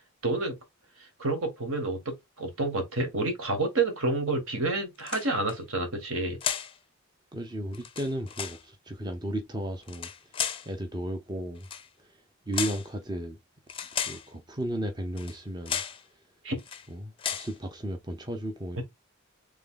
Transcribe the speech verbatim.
너는 그런 거 보면 어떤, 어떤 것 같아? 우리 과거 때는 그런 걸 비교하지 않았었잖아, 그치? 그지 우리 때는 그거 없었지. 그냥 놀이터 가서 애들 놀고 유희왕 카드 그 푸른 눈의 백룡 있으면 어? 박수 몇 번 쳐주고